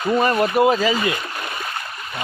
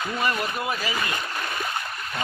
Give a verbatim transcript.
હું આ વધો વધ હેલજે